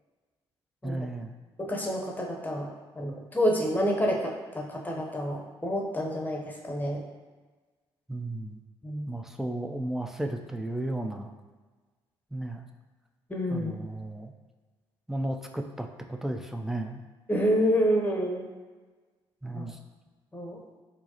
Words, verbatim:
あの、うん、昔の方々はあの当時招かれた方々は思ったんじゃないですかね。うん、うん、まあそう思わせるというようなね、うん、あのものを作ったってことでしょうね。うん、ね、